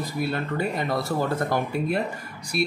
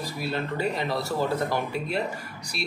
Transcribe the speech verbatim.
we learn today, and also what is accounting year. See